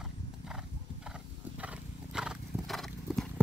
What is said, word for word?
(no speech)